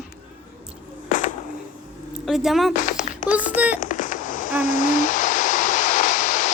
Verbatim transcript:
Hadi devam. Hızlı. Anladım.